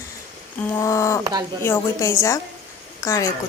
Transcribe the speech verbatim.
mo yogui paijak karai